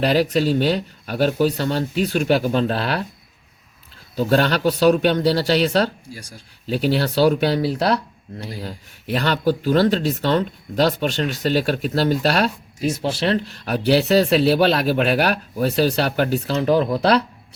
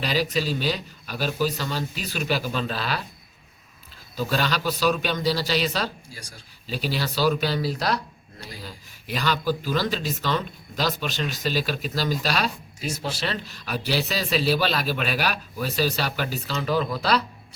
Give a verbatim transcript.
Direct selling में अगर कोई सामान तीस रुपया का बन रहा है तो ग्राहक को सौ रुपया में देना चाहिए सर। Yes sir. लेकिन यहाँ सौ रुपया में मिलता नहीं है, यहाँ आपको तुरंत डिस्काउंट दस परसेंट से लेकर कितना मिलता है, तीस परसेंट। और जैसे जैसे लेवल आगे बढ़ेगा वैसे वैसे आपका डिस्काउंट और होता